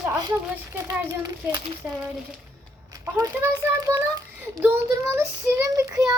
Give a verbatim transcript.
Aslında bulaşık deterjanını kesmişler böylece. Arkadaşlar bana dondurmalı şirin bir kıyafet